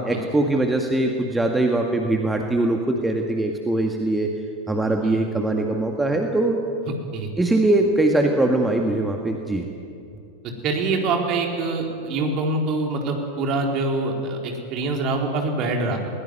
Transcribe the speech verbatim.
Expo की वजह से कुछ ज़्यादा ही वहाँ पे भीड़-भाड़ थी, वो लोग खुद कह रहे थे कि एक्सपो है इसलिए हमारा भी यही कमाने का मौका है, तो ओके। इसीलिए कई सारी प्रॉब्लम आई मुझे वहाँ पे। जी। तो चलिए ये तो आपका एक यूँ कहूँ तो मतलब पूरा जो अ, एक्सपीरियंस रहा वो काफ़ी बैड रहा।